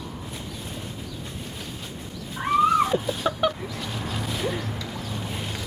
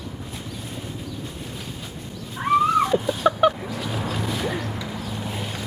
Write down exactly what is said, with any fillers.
(no speech)